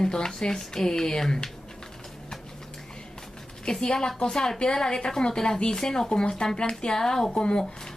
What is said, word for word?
Entonces, eh, que sigas las cosas al pie de la letra como te las dicen o como están planteadas o como,